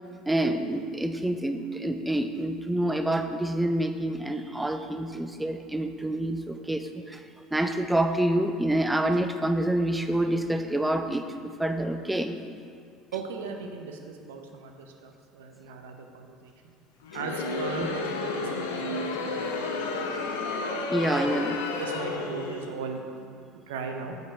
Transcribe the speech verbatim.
uh, things in, in, in- to know about decision making and all things you shared in- to me. So, okay, so nice to talk to you. In uh, our next conversation, we should discuss about it further. Okay. Okay, yeah, we can discuss about some other stuffs uh, in our other conversation. As uh, you know, uh, this particular uh, Yeah, yeah. this particular road is all dry now.